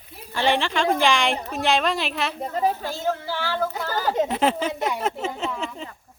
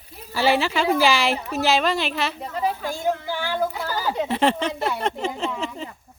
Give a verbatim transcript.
อะไรนะคะคุณยายคุณยายว่าไงคะเดี๋ยวก็ได้ฟรีลงกาลงมาเดี๋ยวได้ตัวใหญ่ตีลังกา